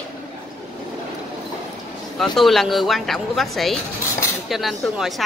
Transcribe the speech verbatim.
Còn tôi là người quan trọng của bác sĩ, cho nên tôi ngồi sau.